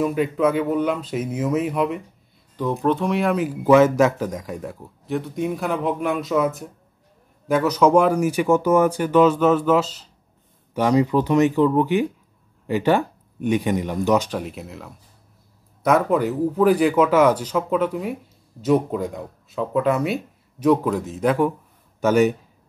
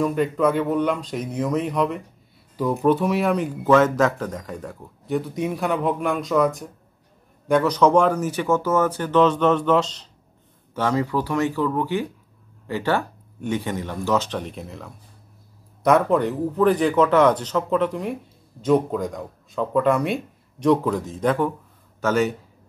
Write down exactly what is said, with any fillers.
নিয়মটা একটু আগে বললাম সেই নিয়মেই হবে। তো প্রথমেই আমি গয়ের দাগটা দেখাই। দেখো যেহেতু তিনখানা ভগ্নাংশ আছে, দেখো সবার নিচে কত আছে, দশ দশ দশ। তো আমি প্রথমেই করব কি, এটা লিখে নিলাম, দশটা লিখে নিলাম। তারপরে উপরে যে কটা আছে সব কটা তুমি যোগ করে দাও, সব কটা আমি যোগ করে দিই। দেখো তাহলে